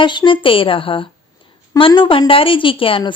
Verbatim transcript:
प्रश्न तेरह। मन्नू भंडारी जी के अनुसार